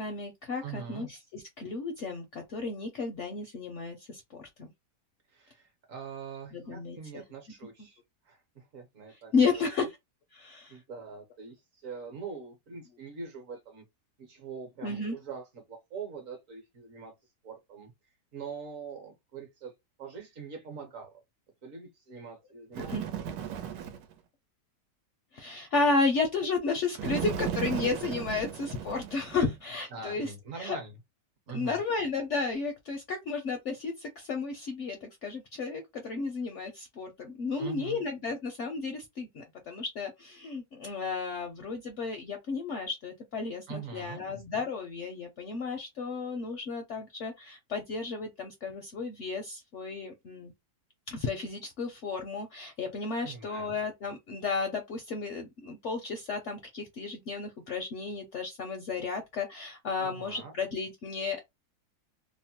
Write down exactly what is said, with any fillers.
Вами как Мгм. относитесь к людям, которые никогда не занимаются спортом? А, Вы я к ним не думаете? отношусь, наверное, я так Нет? скажу. Да, то есть, э, ну, в принципе, не вижу в этом ничего прям Мгм. ужасно плохого, да, то есть не заниматься спортом. Но, как говорится, по жизни мне помогало. Вот вы любите заниматься или занимаетесь? А, я тоже отношусь к людям, которые не занимаются спортом. То А, м, есть нормально. Мгм. нормально, да. Я то есть как можно относиться к самой себе, так скажем, к человеку, который не занимается спортом? Ну, мне Мгм. иногда на самом деле стыдно, потому что, а, вроде бы я понимаю, что это полезно Мгм. для здоровья. Я понимаю, что нужно также поддерживать, там, скажем, свой вес, свой, м, свою физическую форму. Я понимаю, что, Понимаю. э, там, да, допустим, э, м, полчаса там каких-то ежедневных упражнений, та же самая зарядка, а, может Ага. продлить мне